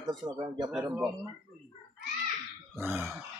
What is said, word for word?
Nah.